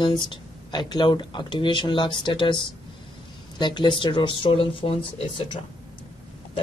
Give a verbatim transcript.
iCloud activation lock status, blacklisted or stolen phones, et cetera.